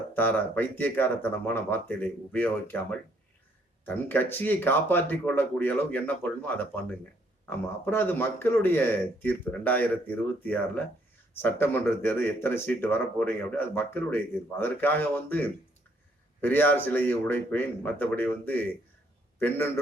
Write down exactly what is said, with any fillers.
தார பைத்தியக்காரத்தனமான வார்த்தைகளை உபயோகிக்காமல் தன் கட்சியை காப்பாற்றி கொள்ளக்கூடிய அளவுக்கு என்ன பண்ணணுமோ அதை பண்ணுங்க. ஆமா, அப்புறம் அது மக்களுடைய தீர்ப்பு. ரெண்டாயிரத்தி இருபத்தி ஆறுல சட்டமன்ற தேர்தல் எத்தனை சீட்டு வர போறீங்க அப்படி அது மக்களுடைய தீர்ப்பு. அதற்காக வந்து பெரியார் சிலையை உடைப்பேன், மற்றபடி வந்து பெண்ணென்று